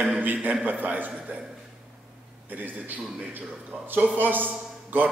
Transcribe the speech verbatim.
and we empathize with them. It is the true nature of God. So first, God